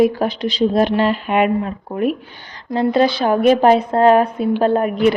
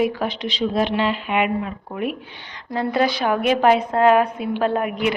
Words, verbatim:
ಬೇಕಷ್ಟು ಶುಗರ್ನ ಆ್ಯಡ್ ಮಾಡ್ಕೊಳ್ಳಿ. ನಂತರ ಶಾವಿಗೆ ಪಾಯಸ ಸಿಂಪಲ್ಲಾಗಿ